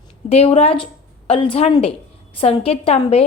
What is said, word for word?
देवराज अलझांडे, संकेत तांबे,